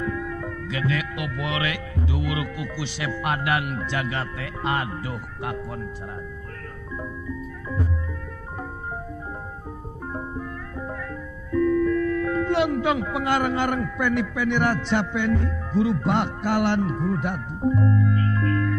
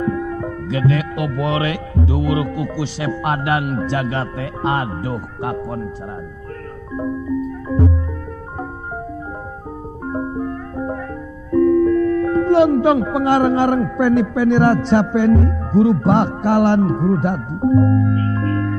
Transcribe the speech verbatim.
Gede obore dhuwur kuku sepadan jagate aduh kakonceran. Lontong pengareng-areng peni-peni raja peni, guru bakalan guru dadu.